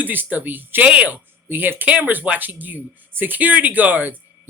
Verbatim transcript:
This stuff is jail. We have cameras watching you, security guards.